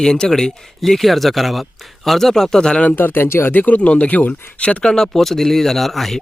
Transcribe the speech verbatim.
यांच्याकडे लेखी अर्ज करावा। अर्ज प्राप्त झाल्यानंतर त्यांची अधिकृत नोंद घेऊन शेतकऱ्यांना पोच दिली जाणार आहे।